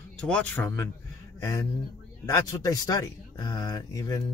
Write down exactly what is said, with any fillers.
to watch from, and and that's what they study. Uh, even